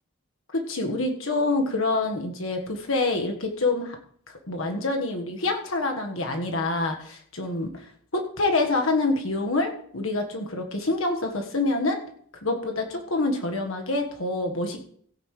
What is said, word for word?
그치. 우리 좀 그런 이제 뷔페 이렇게 좀, 하- 그- 뭐 완전히 우리 휘황찬란한 게 아니라 좀 호텔에서 하는 비용을 우리가 좀 그렇게 신경 써서 쓰면은 그것보다 조금은 저렴하게 더 멋있게